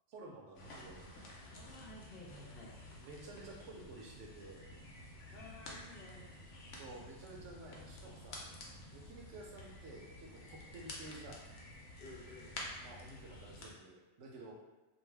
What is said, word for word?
ホルモンなんだけど、めちゃめちゃコリコリしてて、そうめちゃめちゃうまい。しかもさ、焼肉屋さんって結構こってり系じゃん、まあお肉の話だけど、だけど